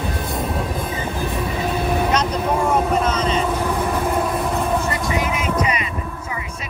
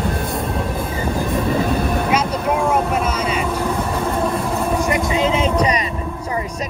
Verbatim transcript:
Got the door open on it. six eight eight ten. Sorry, six